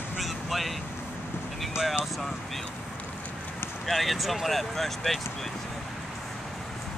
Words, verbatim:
for the play anywhere else on the field. Gotta get someone at first base, please.